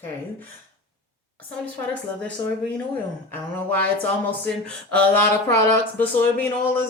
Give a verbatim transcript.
Okay. Some of these products love their soybean oil. I don't know why it's almost in a lot of products, but soybean oil is